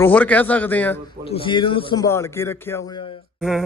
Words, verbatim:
ਹੋਰ ਕਹਿ ਸਕਦੇ ਆ ਤੁਸੀਂ ਇਹਨਾਂ ਨੂੰ ਸੰਭਾਲ ਕੇ ਰੱਖਿਆ ਹੋਇਆ ਆ।